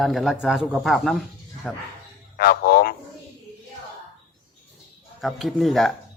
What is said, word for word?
การกันรักษาสุขภาพน้ำครับครับผมกับคลิปนี้แหละ